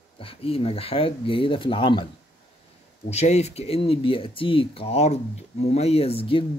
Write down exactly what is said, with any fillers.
تحقيق نجاحات جيدة في العمل، وشايف كأن بيأتيك عرض مميز جدا